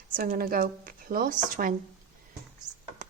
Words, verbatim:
So I'm going to go plus twenty,